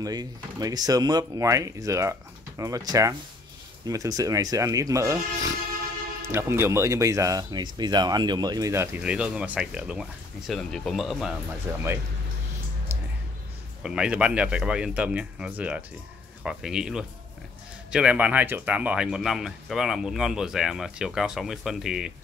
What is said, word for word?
mấy mấy cái sơ mướp ngoáy rửa nó nó tráng, nhưng mà thực sự ngày xưa ăn ít mỡ, nó không nhiều mỡ như bây giờ. Ngày bây giờ ăn nhiều mỡ như bây giờ thì lấy đâu mà sạch được, đúng không ạ? Ngày xưa làm gì có mỡ mà mà rửa mấy. Còn máy rửa bát Nhật thì các bác yên tâm nhé, nó rửa thì khỏi phải nghĩ luôn. Trước này em bán hai triệu tám bảo hành một năm này. Các bác nào muốn ngon bổ rẻ mà chiều cao sáu mươi phân thì